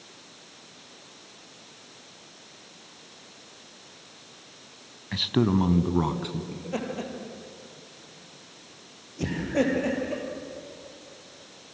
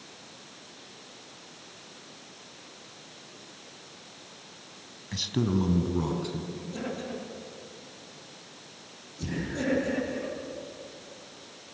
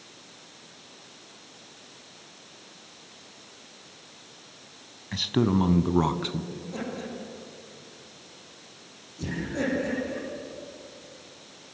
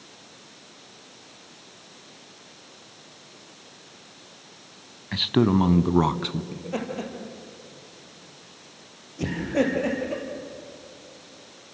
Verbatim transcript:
I stood among the rocks.